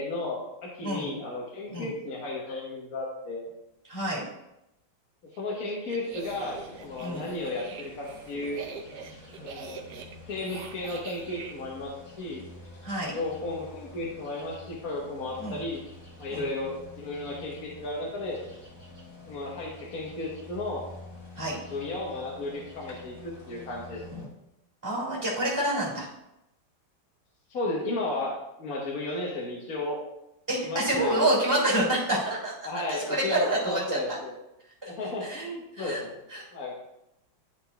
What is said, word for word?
の秋うん。にあの研究室うん。に入るタイミングがあって、はい。その研究室がそのうん。何をやってるかっていう、その生物系の研究室もありますし、はい。情報の研究室もありますし、科学もあうん。ったり、まあ、いろいうん。ろいろいろな研究室がある中で、その入った研究室のはい。分野を学より深めていくっていう感じですね。ああ、じゃあこれからなんだ。そうです。今は、今自分よねん生で一応決え、あ、じゃあもう、まってはいもう決まってるんだ。はい、私これ一からだと思っ応そのちゃった。通りです。そうですね。はい。